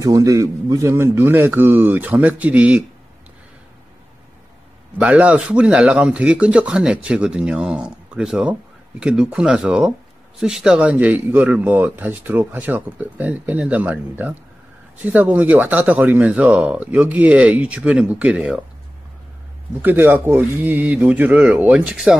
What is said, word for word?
좋은데 문제는 눈에 그 점액질이 말라 수분이 날아가면 되게 끈적한 액체거든요. 그래서 이렇게 넣고 나서 쓰시다가 이제 이거를 뭐 다시 드롭 하셔갖고 빼, 빼낸단 말입니다. 쓰시다 보면 이게 왔다 갔다 거리면서 여기에 이 주변에 묻게 돼요. 묻게 돼갖고 이 노즐을 원칙상